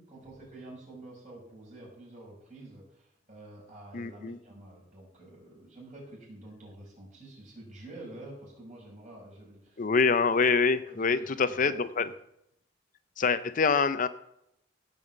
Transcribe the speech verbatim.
quand on sait que Yann Sommer s'est opposé à plusieurs reprises euh, à Lamine Mhm. Yamal. Donc, euh, j'aimerais que tu me donnes ton ressenti sur ce duel, hein, parce que moi, j'aimerais, je- Oui, hein, oui, oui, oui, tout à fait. Donc, euh, ça a été un, un-